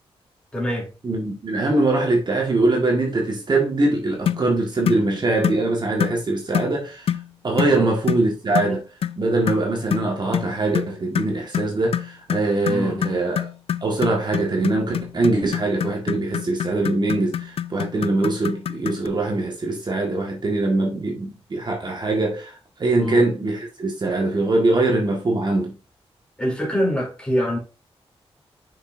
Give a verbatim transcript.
تمام. من من اهم مراحل التعافي بيقول لك بقى ان انت تستبدل الافكار دي، تستبدل المشاعر دي. انا مثلا عايز احس بالسعاده، اغير اه. مفهومي للسعاده. بدل ما بقى مثلا ان انا اتعاطى حاجه فتديني الاحساس ده، آه، امم. آه، اوصلها بحاجه تانية. انا ممكن انجز حاجه، في واحد تاني بيحس بالسعاده لما ينجز، في واحد تاني لما يوصل يوصل الراحل بيحس بالسعاده، واحد تاني لما بي- بيحقق حاجه ايا كان امم. بيحس بالسعاده، بيغير بيغير المفهوم عنده. الفكرة انك يعني